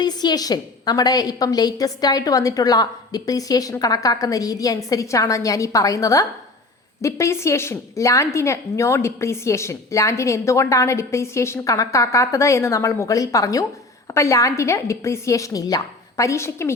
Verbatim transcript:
Depreciation നമ്മുടെ ഇപ്പം latest ആയിട്ട് വന്നിട്ടുള്ള ഡിപ്രീസിയേഷൻ കണക്കാക്കുന്ന രീതി അനുസരിച്ചാണ് ഞാൻ ഈ പറയുന്നത്. Depreciation ലാൻഡിന് no depreciation. ലാൻഡിന് എന്തുകൊണ്ടാണ് ഡിപ്രീസിയേഷൻ കണക്കാക്കാത്തത് എന്ന് നമ്മൾ മുകളിൽ പറഞ്ഞു. അപ്പം ലാൻഡിന് ഡിപ്രീസിയേഷൻ ഇല്ല. പരീക്ഷയ്ക്ക്